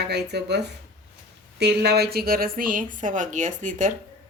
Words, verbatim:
टाकायचं बस. तेल लावायची गरज नाही आहे सहभागी असली तर.